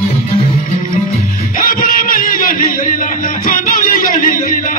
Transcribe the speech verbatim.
(no speech)